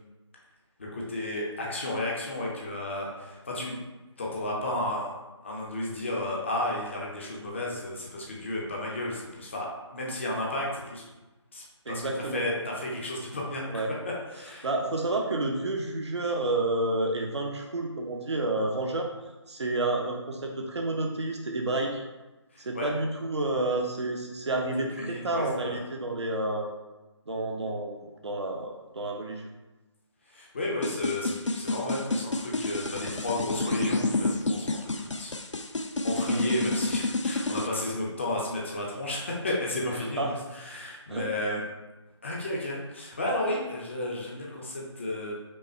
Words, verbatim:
Le côté action-réaction, ouais, que tu vas... Enfin, tu t'entendras pas un, un hindouiste dire euh, ah, il arrive des choses mauvaises, c'est parce que Dieu est pas ma gueule, c'est plus... Enfin, même s'il y a un impact, c'est plus... Exactement. T'as fait, t'as fait quelque chose de pas bien. Ouais. Bah, faut savoir que le dieu jugeur euh, et vengeful, comme on dit, euh, vengeur, c'est un, un concept très monothéiste hébraïque. C'est ouais. pas du tout... Euh, c'est, c'est arrivé très tard, ouais, en réalité, dans, les, euh, dans, dans, dans, la, dans la religion. Oui, ouais, c'est, c'est vraiment vrai, c'est un truc, euh, dans les trois grosses religions, en prier, même si on a passé notre temps à se mettre sur la tronche, et c'est non fini. Ah. Mais, ok, ok. Ouais, alors oui, j'aime bien le concept... Euh...